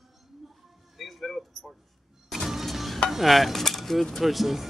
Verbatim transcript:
I think it's better with the torch. Alright, do the torch then.